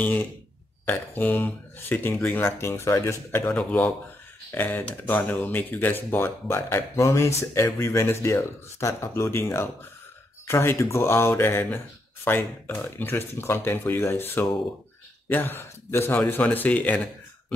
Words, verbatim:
me at home sitting doing nothing, so I just I don't want to vlog and I don't want to make you guys bored. But I promise every Wednesday I'll start uploading. I'll try to go out and find uh, interesting content for you guys. So yeah, that's how I just want to say. And